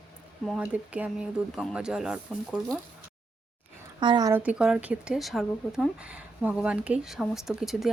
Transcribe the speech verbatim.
মহাদেবকে আমি দুধ গঙ্গা জল অর্পণ করব। আর আরতি করার ক্ষেত্রে সর্বপ্রথম ভগবানকেই সমস্ত কিছু দিয়ে